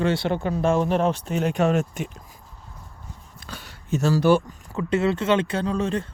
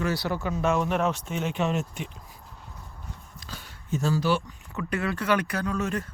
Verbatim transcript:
റേസറൊക്കെ ഉണ്ടാകുന്ന ഒരവസ്ഥയിലേക്ക് അവരെത്തി. ഇതെന്തോ കുട്ടികൾക്ക് കളിക്കാനുള്ളൊരു